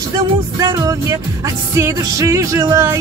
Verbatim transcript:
Здоровья от всей души желаю.